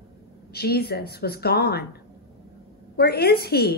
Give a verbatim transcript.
Jesus was gone. Where is he?